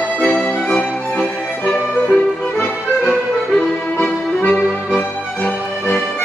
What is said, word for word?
(no speech)